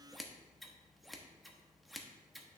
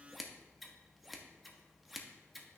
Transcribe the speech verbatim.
(no speech)